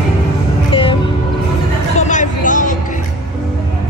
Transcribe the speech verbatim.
So, for my vlog,